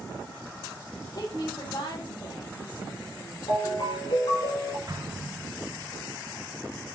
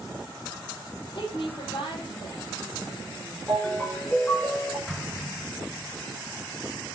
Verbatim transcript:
Take me for five.